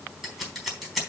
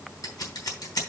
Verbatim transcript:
(no speech)